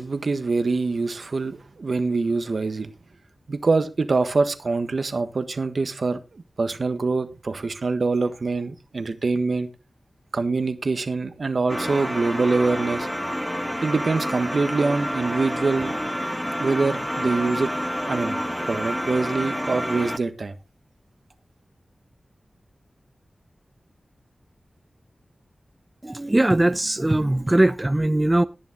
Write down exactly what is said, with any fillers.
Book is very useful when we use wisely because it offers countless opportunities for personal growth, professional development, entertainment, communication, and also global awareness. It depends completely on individual whether they use it, I mean, product wisely or waste their time. Yeah, that's um, correct. I mean, you know.